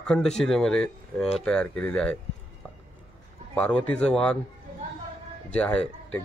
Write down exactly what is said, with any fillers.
अखंड शिलेमध्ये तयार केलेले आहे. पार्वतीचं वाहन जे आहे ते